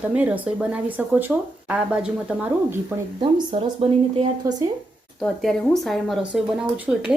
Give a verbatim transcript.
તમે રસોઈ બનાવી શકો છો। આ બાજુમાં તમારું ઘી પણ એકદમ સરસ બનીને તૈયાર થશે। તો અત્યારે હું સાઈડમાં રસોઈ બનાવું છું એટલે